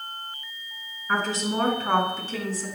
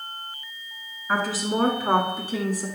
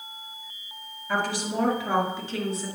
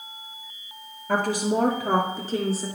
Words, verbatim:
After some more talk, the king said,